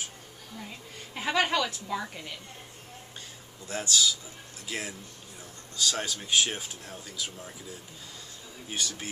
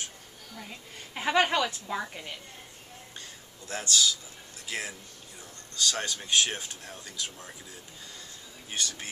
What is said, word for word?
Right. And how about how it's marketed? Well, that's, again, you know, a seismic shift in how things are marketed. It used to be